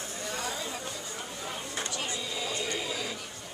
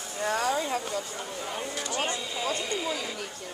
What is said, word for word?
Ja, die habe ich auch schon. Was ist die Mund?